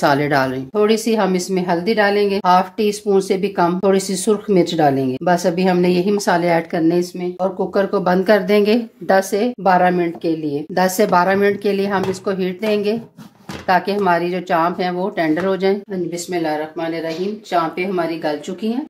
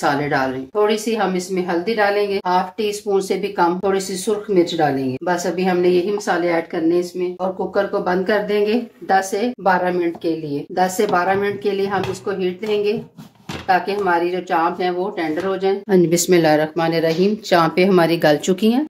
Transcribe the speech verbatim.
मसाले डाल रही हूँ। थोड़ी सी हम इसमें हल्दी डालेंगे, हाफ टी स्पून से भी कम थोड़ी सी सुर्ख मिर्च डालेंगे। बस अभी हमने यही मसाले ऐड करने इसमें और कुकर को बंद कर देंगे दस से बारह मिनट के लिए। दस से बारह मिनट के लिए हम इसको हीट देंगे ताकि हमारी जो चांप है वो टेंडर हो जाए। बिस्मिल्लाहिर्रहमानिर्रहीम, चांपें हमारी गल चुकी हैं।